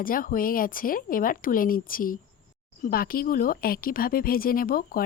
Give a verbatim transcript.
ভাজা হয়ে গেছে, এবার তুলে নিচ্ছি। বাকিগুলো একইভাবে ভেজে নেব।